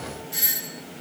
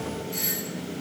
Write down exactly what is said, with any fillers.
(no speech)